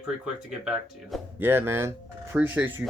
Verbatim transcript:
Pretty quick to get back to you. Yeah, man. Appreciate you